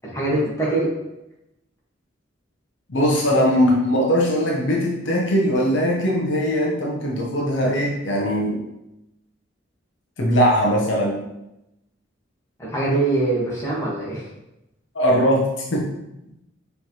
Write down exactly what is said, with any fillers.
الحاجة دي بتتاكل؟ بص انا م- ما اقدرش اقول لك بتتاكل، ولكن هي انت ممكن تاخدها ايه يعني، تبلعها مثلا. الحاجة دي برشام ولا ايه؟ قربت.